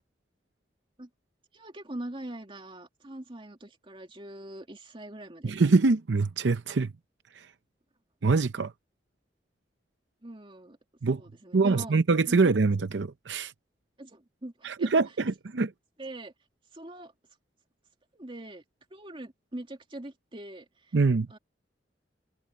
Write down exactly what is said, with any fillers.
うん。私は結構長い間、さんさいの時からじゅういっさいぐらいまでやってました。めっちゃやってる。マジか。うん、僕そうですね。はもうでも、さんかげつぐらいで辞めたけど。えそうえ、でも、で、その、そスペインでクロールめちゃくちゃできて、うん。